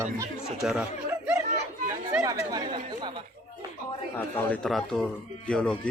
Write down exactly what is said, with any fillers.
sejarah atau literatur geologi.